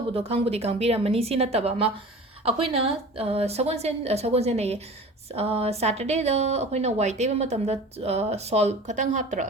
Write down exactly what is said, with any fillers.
ꯕꯨꯗꯣ ꯈꯪꯕꯨꯗꯤ ꯈꯪꯕꯤꯔꯝꯃꯅꯤ ꯁꯤ ꯅꯠꯇꯕ ꯑꯃ ꯑꯩꯈꯣꯏꯅ ꯁꯒꯣꯜꯁꯦꯟ ꯁꯒꯣꯜꯁꯦꯟ ꯑꯌꯦ ꯁꯦꯇꯔꯗꯦꯗ ꯑꯩꯈꯣꯏꯅ ꯋꯥꯏ ꯇꯩꯕ ꯃꯇꯝꯗ ꯁꯣꯜꯠ ꯈꯇꯪ ꯍꯥꯞꯇ꯭ꯔꯥ